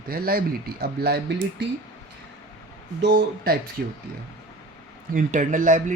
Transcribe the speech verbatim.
है लाइबिलिटी। अब लाइबिलिटी दो टाइप्स की होती है, इंटरनल लाइबिलिटी